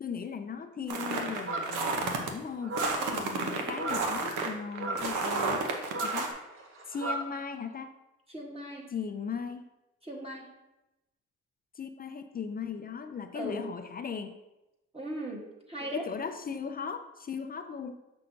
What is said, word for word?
Tôi nghĩ là nó thiên về hơn. Cái nữa Chiang Mai hả ta? Chiang Mai, Chiang Mai, Chiang Mai, Chiang Mai hay Chiang Mai gì đó là cái lễ hội thả đèn. Ừ, hay cái đấy. Chỗ đó siêu hot, siêu hot luôn.